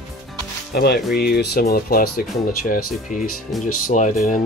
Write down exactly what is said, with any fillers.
I might reuse some of the plastic from the chassis piece and just slide it in